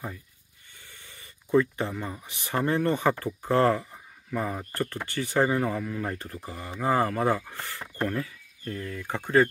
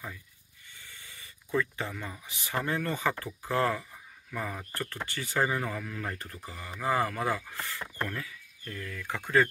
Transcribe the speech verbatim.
はい。こういった、まあ、サメの歯とか、まあ、ちょっと小さいめのアンモナイトとかが、まだ、こうね、えー、隠れ